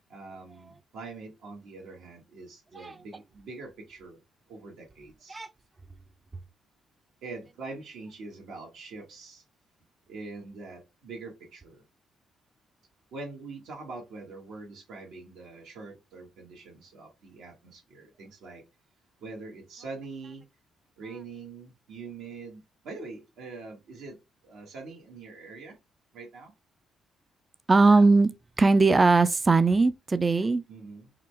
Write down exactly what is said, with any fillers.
Um, climate, on the other hand, is the big, bigger picture over decades. And climate change is about shifts in that bigger picture. When we talk about weather, we're describing the short term conditions of the atmosphere. Things like whether it's sunny, raining, humid. By the way, uh, is it uh, sunny in your area right now? Um, Kinda uh, sunny today. Mm-hmm.